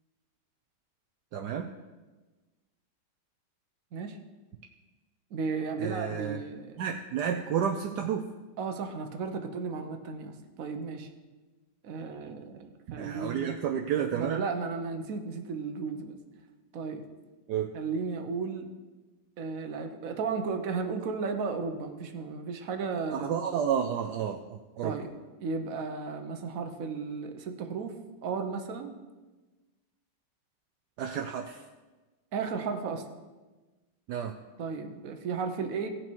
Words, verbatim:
تمام. ماشي. بي- بيلعب آه بي... لاعب لاعب كوره بست حروف. اه صح، انا افتكرتك هتقول لي معلومات تانية اصلا. طيب ماشي. آه آه، اقول ايه خليني. اكتر من كده؟ ما لا، تمام. ما انا ما نسيت نسيت الرولز بس. طيب أوكي. خليني اقول. آه لعيب طبعا، ك- هنقول كل لعيبه اوروبا، مفيش مفيش حاجه اه اه تتفضل. اه اه اه آه، اوروبا. طيب يبقى مثلا حرف الست حروف، ار مثلا. اخر حرف. اخر حرف اصلا. اه. طيب في حرف الاي.